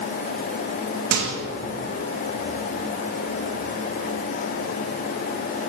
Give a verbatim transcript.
(no speech)